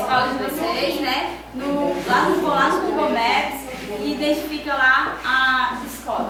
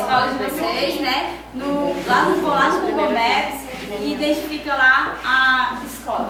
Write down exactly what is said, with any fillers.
de vocês, né? No, lá, no, lá no Google Maps e identifica lá a escola.